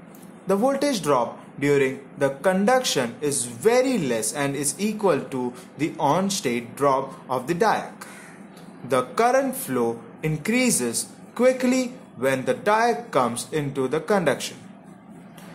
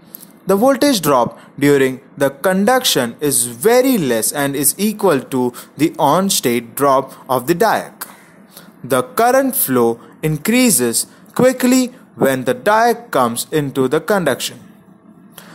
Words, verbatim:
The voltage drop during the conduction is very less and is equal to the on-state drop of the diode. The current flow increases quickly when the diode comes into the conduction.